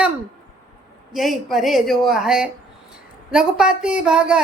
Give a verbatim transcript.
यही परहेज हुआ है। रघुपति भगत